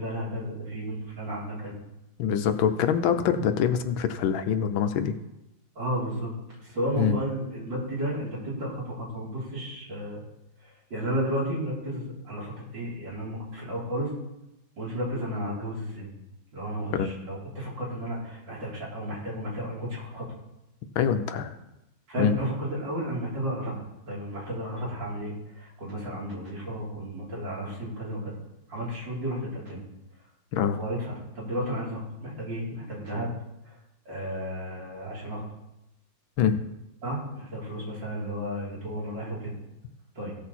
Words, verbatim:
ده لا كذا في فلان عمل كذا. بالظبط، والكلام ده اكتر ده هتلاقيه مثلا في الفلاحين والمناطق دي. اه بالظبط، بس هو الموضوع مم. المادي ده انت بتبدا خطوه خطوه، ما تبصش. يعني انا دلوقتي مركز على فتره ايه، يعني انا لما كنت في الاول خالص ما كنتش مركز انا هتجوز ازاي. لو انا ما كنتش لو كنت فكرت ان انا محتاج شقه ومحتاج ومحتاج انا ما كنتش هاخد خطوه. ايوه انت. فاهم، انا مم. فكرت الاول انا محتاج اقرا فتحه. طيب أنا محتاج اقرا فتحه اعمل ايه؟ اكون مثلا عندي وظيفه واكون معتمد على نفسي وكذا وكذا. عملت الشروط دي ورحت اتقدمت اه. وقريت فتحه. طب دلوقتي انا عايز اخطب، محتاج ايه؟ محتاج ذهب آه عشان اخطب. مم. اه محتاج فلوس مثلا اللي هو اللي هو رايح وكده. طيب